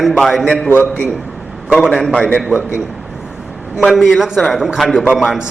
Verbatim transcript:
by networking governance by networking มันมีลักษณะสำคัญอยู่ประมาณ